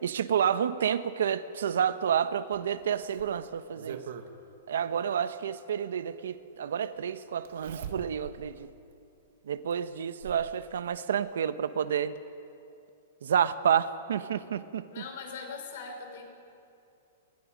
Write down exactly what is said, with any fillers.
estipulava um tempo que eu ia precisar atuar para poder ter a segurança para fazer Zé isso. É, agora eu acho que esse período aí daqui, agora é três, quatro anos por aí, eu acredito. Depois disso eu acho que vai ficar mais tranquilo para poder zarpar. Não, mas vai dar certo.